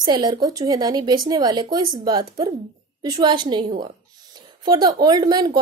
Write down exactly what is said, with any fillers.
Seller को, चूहेदानी बेचने वाले को, इस बात पर विश्वास नहीं हुआ। For the old man